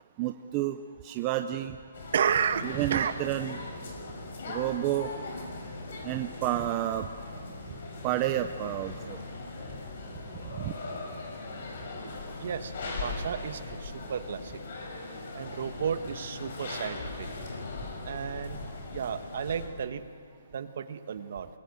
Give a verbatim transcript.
Muttu, Shivaji, even Mitran, Robo, and pa- Padayappa also. Yes, Pasha is super classic, and Robot is super scientific. And yeah, I like Talib Tanpadi a lot.